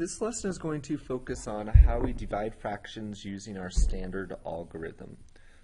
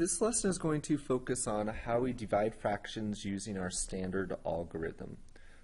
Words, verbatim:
This lesson is going to focus on how we divide fractions using our standard algorithm.